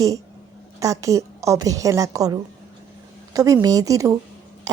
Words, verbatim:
তাকে অবহেলা করো। তবে মেয়েদেরও